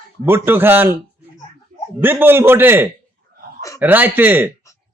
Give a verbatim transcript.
বুট্টু খান বিপুল ভোটে রাইতে